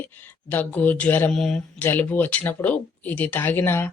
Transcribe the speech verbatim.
దగ్గు, జ్వరము, జలుబు వచ్చినప్పుడు ఇది తాగిన